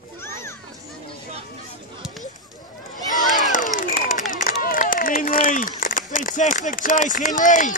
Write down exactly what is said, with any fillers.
Henry! Fantastic chase, Henry!